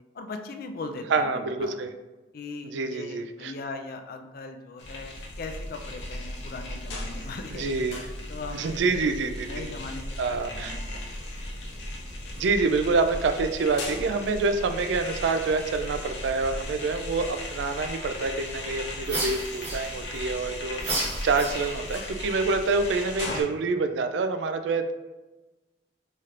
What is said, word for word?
और बच्चे भी बोल देते हाँ, हैं हाँ, बिल्कुल कभी-कभार सही। कि जी, जी, ये जी। भैया या अंकल जो है कैसे कपड़े पहने पुराने ज़माने वाले। जी। तो हमें जी, भी जी, जी, जी, जी। नए ज़माने के कपड़े हाँ। पहनने पड़ते हैं। जी, जी, बिल्कुल आपने काफ़ी अच्छी बात की कि हमें जो है समय के अनुसार जो है चलना पड़ता है और हमें जो है वो अपनाना ही पड़ता है कहीं न कहीं अपनी जो वेशभूषाएँ होती है और जो चाल-चलन होता है क्योंकि मेरे को लगता है वो कहीं न कहीं ज़रूरी भी बन जाता है और हमारा जो है